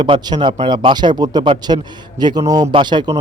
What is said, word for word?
পাচ্ছেন, আপনারা বাসায় পড়তে পারছেন, যে কোনো বাসায় কোনো